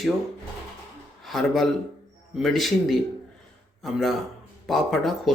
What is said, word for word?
herbal medicine দিয়ে আমরা পা ফাটা